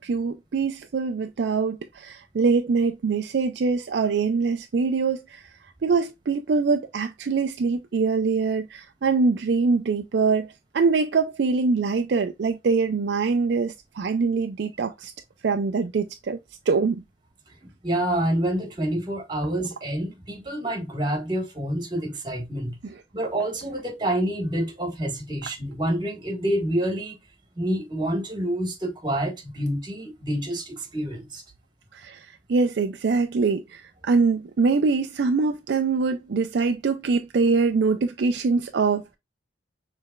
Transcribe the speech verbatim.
pu- peaceful without late night messages or endless videos, because people would actually sleep earlier and dream deeper and wake up feeling lighter, like their mind is finally detoxed from the digital storm. Yeah, and when the twenty-four hours end, people might grab their phones with excitement, but also with a tiny bit of hesitation, wondering if they really need, want to lose the quiet beauty they just experienced. Yes, exactly. And maybe some of them would decide to keep their notifications off